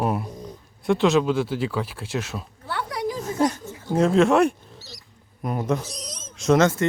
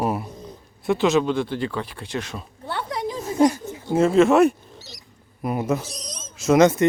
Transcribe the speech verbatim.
О, це теж буде тоді Катька, чи що? Не обігай? Ну, да. Що, Настя?